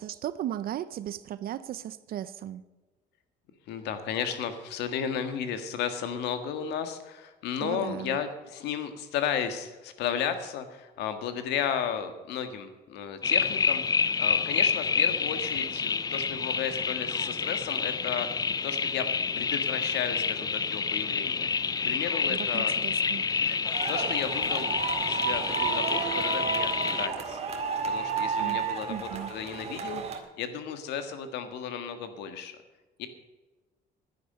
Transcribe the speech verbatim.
Что помогает тебе справляться со стрессом? Да, конечно, в современном мире стресса много у нас, О но да. я с ним стараюсь справляться, а, благодаря многим, э, техникам. А, конечно, в первую очередь, э, то, что мне помогает справляться со стрессом- это то, что я предотвращаю, скажем так, его появление. К примеру, Как это интересно. то, что я выбрал для себя такую работу, которая мне нравится. Потому что если бы у меня была работа, Мгм. которую я ненавидел, я думаю, стресса бы там было намного больше. И